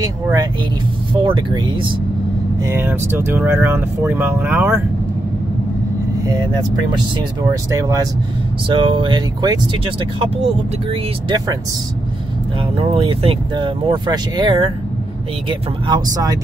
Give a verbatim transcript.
We're at eighty-four degrees, and I'm still doing right around the forty mile an hour, and that's pretty much seems to be where it stabilizes. So it equates to just a couple of degrees difference. Now, normally you think the more fresh air that you get from outside